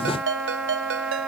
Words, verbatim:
(no speech)